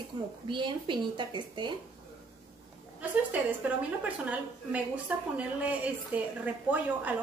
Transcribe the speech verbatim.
como bien finita que esté. No sé ustedes, pero a mí en lo personal me gusta ponerle este repollo a los